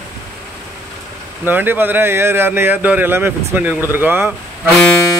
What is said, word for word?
இந்த வண்டி பார்த்தீங்கன்னா ஏர் யாருன்னு ஏர் டோர் எல்லாமே ஃபிக்ஸ் பண்ணி கொடுத்துருக்கோம்.